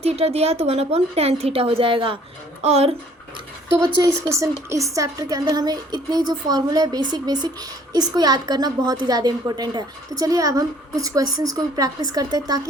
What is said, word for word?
Theta दिया तो one upon tan theta हो जाएगा। और तो बच्चों इस क्वेश्चन इस चैप्टर के अंदर हमें इतनी जो फॉर्मूला है बेसिक बेसिक इसको याद करना बहुत ही ज़्यादा इंपॉर्टेंट है। तो चलिए अब हम कुछ क्वेश्चंस को भी प्रैक्टिस करते हैं ताकि